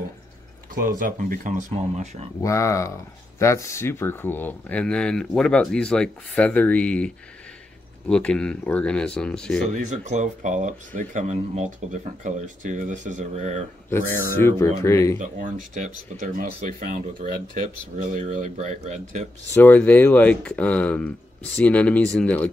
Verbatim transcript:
close up and become a small mushroom. Wow, that's super cool. And then what about these like feathery looking organisms here? So these are clove polyps. They come in multiple different colors too. This is a rare, that's rare super one pretty. With the orange tips, but they're mostly found with red tips, really, really bright red tips. So are they like um, sea anemones in that like